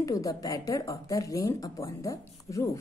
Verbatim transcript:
to the patter of the rain upon the roof.